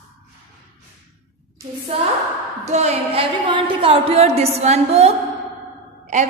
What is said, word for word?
It's a doim. Everyone take out your this one book.